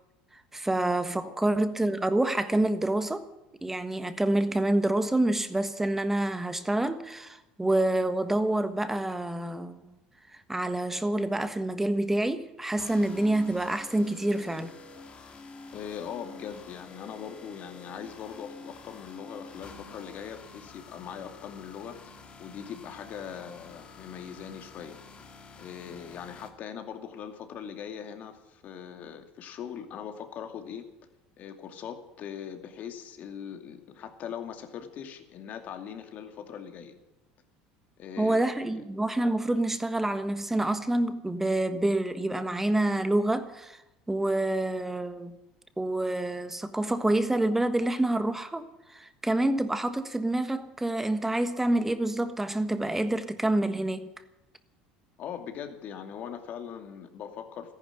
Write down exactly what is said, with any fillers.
ففكرت اروح اكمل دراسة، يعني اكمل كمان دراسة، مش بس ان انا هشتغل و- وادور بقى على شغل بقى في المجال بتاعي. حاسة ان الدنيا هتبقى احسن كتير فعلا. اه آه، بجد يعني انا برضو يعني عايز برضو اخد اكتر من لغة خلال الفترة اللي جاية، بحيث يبقى معايا اكتر من لغة، ودي تبقى حاجة مميزاني شوية. إيه، يعني حتى هنا برضو خلال الفترة اللي جاية هنا في في الشغل أنا بفكر آخد إيه إيه، كورسات، إيه، بحيث ال- حتى لو ما سافرتش إنها تعليني خلال الفترة اللي جاية. هو ده إيه، حقيقي، هو احنا المفروض نشتغل على نفسنا اصلا ب... ب... يبقى معانا لغة و... وثقافة كويسة للبلد اللي احنا هنروحها. كمان تبقى حاطط في دماغك انت عايز تعمل ايه بالظبط عشان تبقى قادر تكمل هناك. اه بجد يعني هو أنا فعلا بفكر